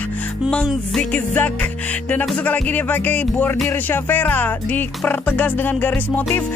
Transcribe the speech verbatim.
mengzigzag. Dan aku suka lagi dia pakai bordir Shavera, dipertegas dengan garis motif.